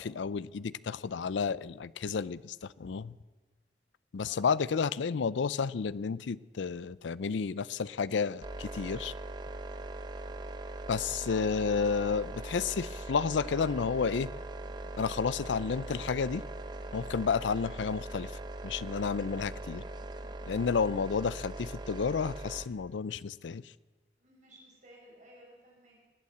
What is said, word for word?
في الأول إيدك تاخد على الأجهزة اللي بيستخدموها، بس بعد كده هتلاقي الموضوع سهل إن أنت ت- تعملي نفس الحاجة كتير. بس آه، بتحسي في لحظة كده إن هو إيه، أنا خلاص اتعلمت الحاجة دي، ممكن بقى أتعلم حاجة مختلفة، مش إن أنا أعمل منها كتير. لأن لو الموضوع دخلتيه في التجارة هتحسي الموضوع مش مستاهل. مش مستاهل، ايوه انا فاهمك.